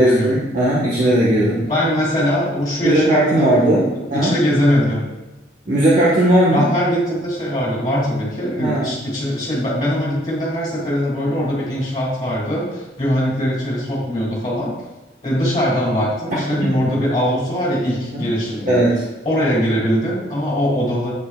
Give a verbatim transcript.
Gezdim. Ha, içine de girdim. Ben mesela o şu Müze kartım vardı. içine Ha. gezemedim. Müze kartın var Ben mı? her gittiğimde şey vardı, var tabii ki. Ee, Ha. iç- içi- şey, ben ben ama gittiğimde her seferinde böyle orada bir inşaat vardı. Güvenlikleri içeri sokmuyordu falan. Ee, dışarıdan baktım. İşte bir orada bir avlusu var ya ilk girişinde. Evet. Oraya girebildim ama o odalı